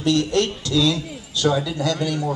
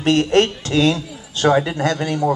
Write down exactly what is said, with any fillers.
be eighteen, so I didn't have any more